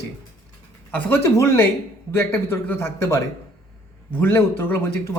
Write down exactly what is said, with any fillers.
আশা করছি ভুল নেই, দু একটা বিতর্কিত থাকতে পারে, ভুল নেই উত্তরগুলো বলছি একটু